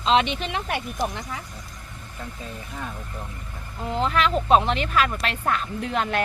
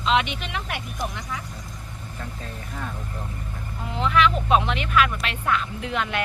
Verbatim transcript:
อ๋อดีขึ้นตั้งแต่กี่กล่องนะคะตั้งแต่ห้าหกกล่องอ๋อห้าหกกล่องตอนนี้ผ่านหมดไปสามเดือนแล้ว